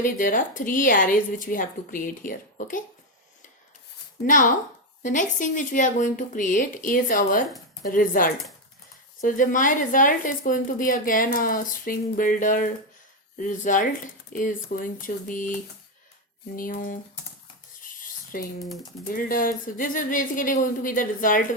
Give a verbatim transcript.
there are three arrays which we have to create here. Okay. Now the next thing which we are going to create is our result. So the my result is going to be again a string builder. Result is going to be new string builder. So this is basically going to be the result